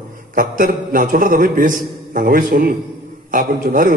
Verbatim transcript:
கர்த்தர் நான் சொல்றத போய் பேசு, நாங்க போய் சொல்லு அப்படின்னு சொன்னாரு.